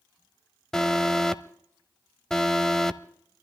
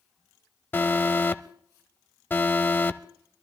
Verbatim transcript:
(no speech)